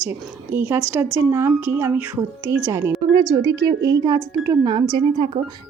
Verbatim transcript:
এই গাছটার যে নাম কি আমি সত্যিই জানি। তোমরা যদি কেউ এই গাছ দুটোর নাম জেনে থাকো